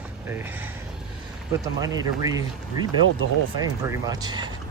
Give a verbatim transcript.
They put the money to re rebuild the whole thing pretty much.